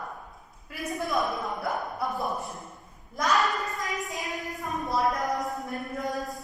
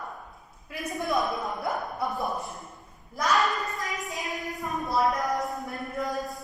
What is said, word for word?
principal organ of the absorption. Large intestine stay from waters, minerals,